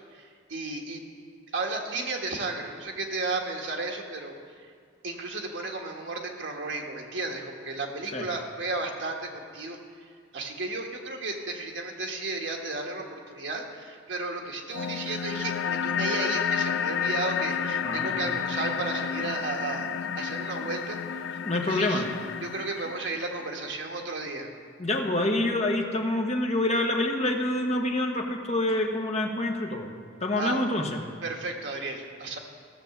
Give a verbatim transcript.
Y, y habla líneas de saga, no sé qué te da a pensar eso, pero incluso te pone como en un orden cronológico, ¿me entiendes? Como que la película juega sí. bastante contigo. Así que yo, yo creo que definitivamente sí deberías de darle una oportunidad, pero lo que sí te voy diciendo es que me tomé ayer que se me ha olvidado que tengo que almorzar para salir a, a, a hacer una vuelta. No hay problema. Yo creo que podemos seguir la conversación otro día. Ya, pues ahí, ahí estamos viendo, yo voy a ir a ver la película y te doy mi opinión respecto de cómo la encuentro y todo. ¿Estamos ah, hablando entonces? Perfecto, Adriel. Hasta